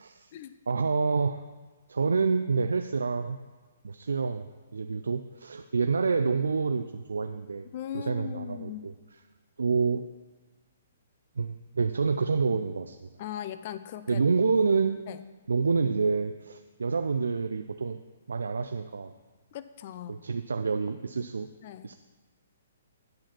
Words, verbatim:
어, 저는 네, 헬스랑 뭐 수영, 이제 유도. 옛날에 농구를 좀 좋아했는데 요새는 안 하고 음, 있고. 또, 음, 네, 저는 그 정도인 것 같습니다. 아, 약간 근데 그렇게, 네. 농구는, 농구는 이제 여자분들이 보통 많이 안 하시니까 그 그쵸. 진입장벽이 있을 수 네. 있습니다.